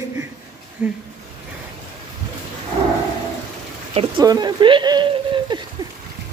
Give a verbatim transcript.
അടുത്തോനെ